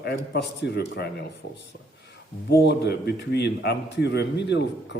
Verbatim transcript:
and posterior cranial fossa, border between anterior medial